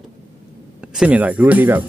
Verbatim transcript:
စစ်မြင်သွားပြီလူတို့လေးပြောက်